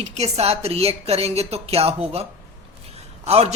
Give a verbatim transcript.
के साथ रिएक्ट करेंगे तो क्या होगा। और